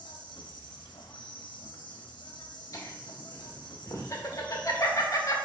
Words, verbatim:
(no speech)